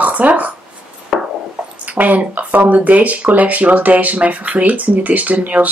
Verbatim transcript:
achtig. En van de Daisy collectie was deze mijn favoriet. En dit is de nul